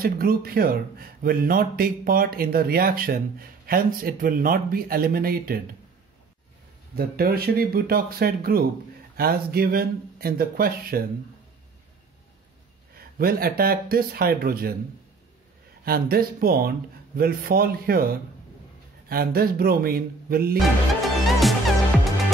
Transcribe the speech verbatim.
group here will not take part in the reaction, hence it will not be eliminated. The tertiary butoxide group, as given in the question, will attack this hydrogen, and this bond will fall here, and this bromine will leave.